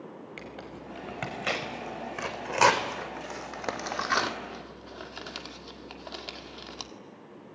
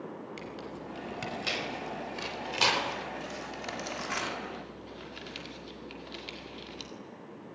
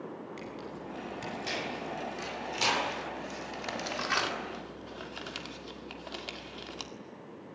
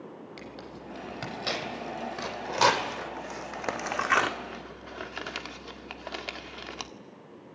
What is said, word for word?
(no speech)